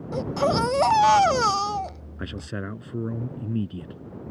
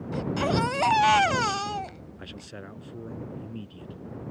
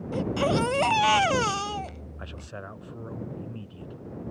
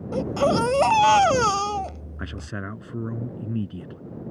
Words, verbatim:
I shall set out for Rome immediately.